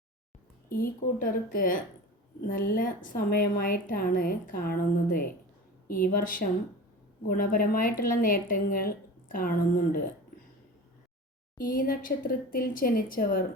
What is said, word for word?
ഈ കൂട്ടർക്ക് നല്ല സമയമായിട്ടാണ് കാണുന്നത്. ഈ വർഷം ഗുണപരമായിട്ടുള്ള നേട്ടങ്ങൾ കാണുന്നുണ്ട്. ഈ നക്ഷത്രത്തിൽ ജനിച്ചവർ